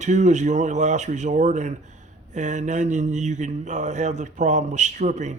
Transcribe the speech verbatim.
two is the only last resort, and and then you can uh, have the problem with stripping.